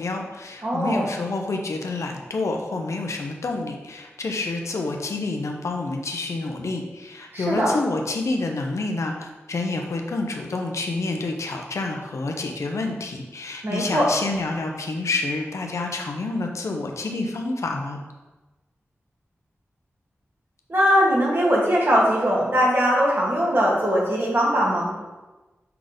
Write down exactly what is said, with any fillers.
标，我们有时候会觉得懒惰或没有什么动力，这时自我激励能帮我们继续努力。有了自我激励的能力呢，人也会更主动去面对挑战和解决问题。你想先聊聊平时大家常用的自我激励方法吗？那你能给我介绍几种大家都常用的自我激励方法吗？